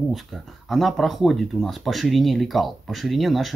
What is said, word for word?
узко, она проходит у нас по ширине лекал, по ширине нашей